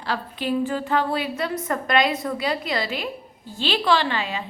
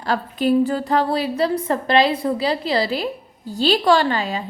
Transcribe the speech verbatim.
अब किंग जो था वो एकदम सरप्राइज हो गया कि अरे ये कौन आया है।